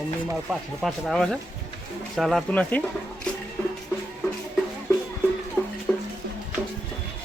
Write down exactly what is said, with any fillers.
Mummy મારા પાછળ પાછળ આવે છે, ચાલાતું નથી.